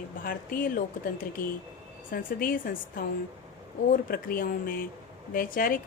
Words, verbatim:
भारतीय लोकतंत्र की संसदीय संस्थाओं और प्रक्रियाओं में वैचारिक